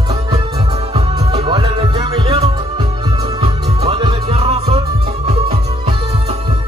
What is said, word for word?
(no speech)